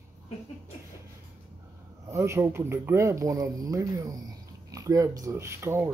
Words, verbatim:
I was hoping to grab one of them. Maybe I'll grab the scholar.